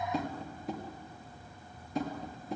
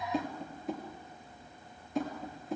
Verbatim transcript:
(no speech)